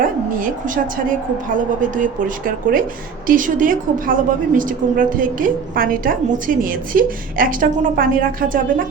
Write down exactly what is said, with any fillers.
নিয়ে খোসা ছাড়িয়ে খুব ভালোভাবে ধুয়ে পরিষ্কার করে টিস্যু দিয়ে খুব ভালোভাবে মিষ্টি কুমড়া থেকে পানিটা মুছে নিয়েছি। এক্সট্রা কোনো পানি রাখা যাবে না,